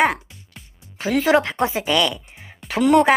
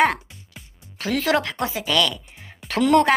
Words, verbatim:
분수로 바꿨을 때 분모가